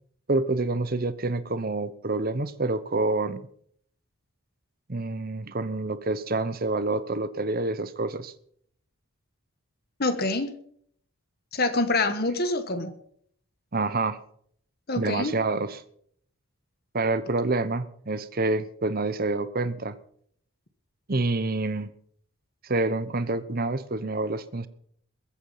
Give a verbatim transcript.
pero pues digamos ella tiene como problemas, pero con, mm, con lo que es chance, baloto, lotería y esas cosas. Ok. O sea, ¿compraba muchos o cómo? Ajá, Ok. demasiados. Pero el problema es que pues nadie se dio cuenta. Y se dieron cuenta una vez, pues mi abuela